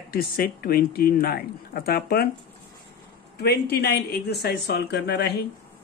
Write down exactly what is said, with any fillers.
Practice set twenty nine. आता आपण twenty nine exercise solve करणार आहे.